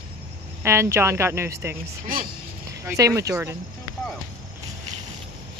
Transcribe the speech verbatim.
And John got nose stings. Same with Jordan.